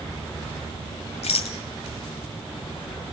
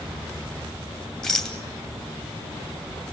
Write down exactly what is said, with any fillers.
(no speech)